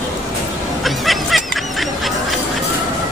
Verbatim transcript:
(no speech)